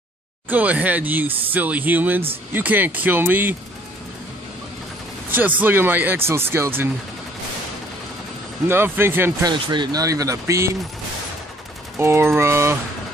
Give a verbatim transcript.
Go ahead, you silly humans. You can't kill me. Just look at my exoskeleton. Nothing can penetrate it, not even a beam or, uh...